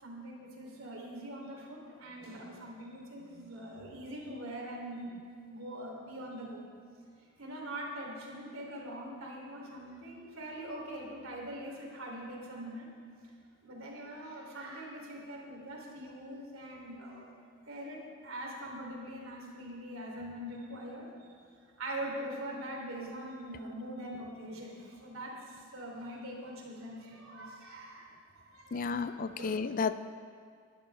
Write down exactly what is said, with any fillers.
something which is uh, easy on the foot and uh, something which is uh, easy to wear and go uh, be on the go. You know, not that it shouldn't take a long time or something. Fairly okay. Tie the lace, it hardly takes a minute. But then you know something which you can just use and uh, wear it as comfortably and as freely as and when required. I would prefer that based on uh, mood and occasion. So that's uh, my take on shoes and slippers. Yeah, okay. That